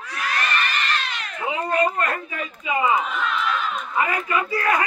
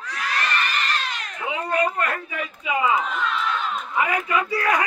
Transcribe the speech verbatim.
हो वही जाइचा अरे जल्दी